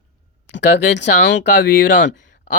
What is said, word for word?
कक्षाओं का विवरण।